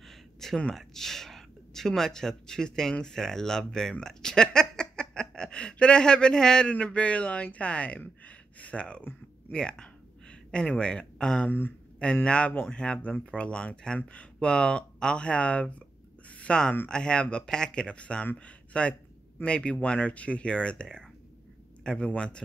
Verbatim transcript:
too much. Too much of two things that I love very much. That I haven't had in a very long time. So, yeah. Anyway, um, and now I won't have them for a long time. Well, I'll have some. I have a packet of some. So I maybe one or two here or there. Every once in a while.